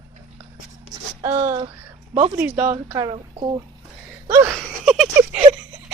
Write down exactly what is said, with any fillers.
Uh, both of these dogs are kind of cool.